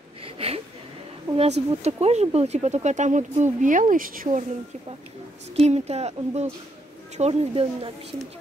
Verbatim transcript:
У нас вот такой же был, типа, только там вот был белый с черным, типа, с какими-то, он был черный с белыми надписями.